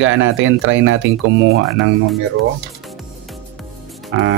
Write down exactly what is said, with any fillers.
natin, try natin kumuha ng numero. Uh,